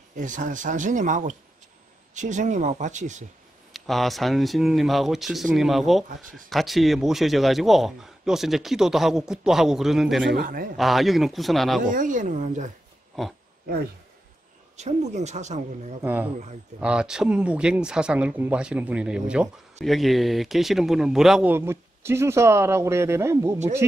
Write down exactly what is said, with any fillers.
예, 산, 산스님하고 칠성님하고 같이 있어요. 아, 산신님하고 칠성님하고 같이, 같이 모셔져 가지고 네. 여기서 이제 기도도 하고 굿도 하고 그러는 데네요. 아, 여기는 굿은 안 하고. 여기에는 이제 어. 야, 천부경 사상을 내가 공부를 아, 하기 때문에. 아, 천부경 사상을 공부하시는 분이네요, 그죠? 네. 여기 계시는 분은 뭐라고, 뭐 지수사라고 그래야 되나요? 뭐, 뭐 지